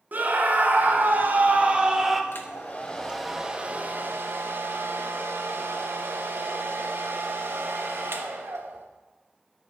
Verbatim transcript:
(no speech)